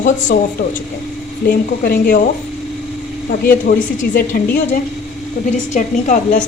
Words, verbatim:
बहुत सॉफ्ट हो चुके हैं। फ्लेम को करेंगे ऑफ ताकि ये थोड़ी सी चीज़ें ठंडी हो जाएं, तो फिर इस चटनी का अगला